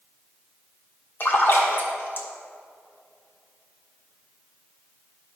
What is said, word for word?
(no speech)